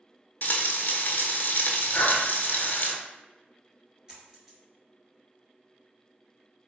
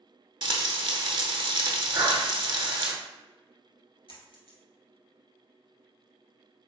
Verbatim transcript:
(no speech)